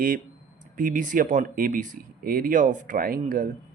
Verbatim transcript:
A P B C upon A B C, area of triangle